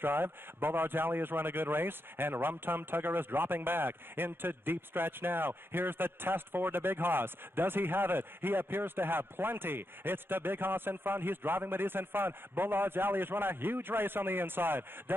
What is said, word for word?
drive. Bullard's Alley has run a good race, and Rum Tum Tugger is dropping back into deep stretch now. Here's the test for the Big Hoss. Does he have it? He appears to have plenty. It's the Big Hoss in front. He's driving, but he's in front. Bullard's Alley has run a huge race on the inside.